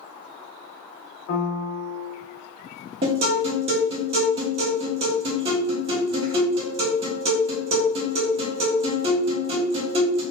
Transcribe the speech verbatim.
(no speech)